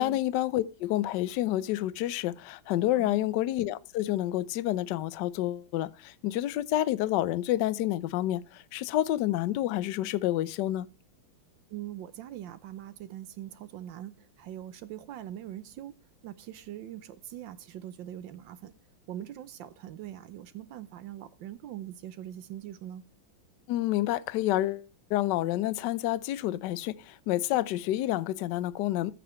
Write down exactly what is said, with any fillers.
呢，一般会提供培训和技术支持，很多人啊用过一两次就能够基本的掌握操作了。你觉得说家里的老人最担心哪个方面？是操作的难度，还是说设备维修呢？嗯，我家里呀，爸妈最担心操作难，还有设备坏了没有人修。那平时用手机呀，其实都觉得有点麻烦。我们这种小团队啊，有什么办法让老人更容易接受这些新技术呢？嗯，明白，可以啊，让老人呢参加基础的培训，每次啊只学一两个简单的功能，